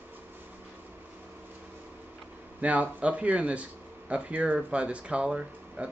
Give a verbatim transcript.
Now up here in this, up here by this collar,